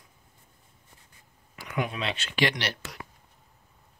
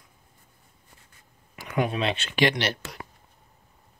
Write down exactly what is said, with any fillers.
I don't know if I'm actually getting it, but